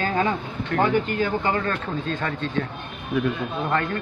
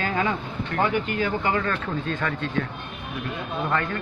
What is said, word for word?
है ना, और जो चीज़ें वो कवर रख होनी चाहिए सारी चीज़ें।